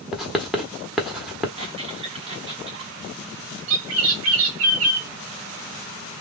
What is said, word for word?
(no speech)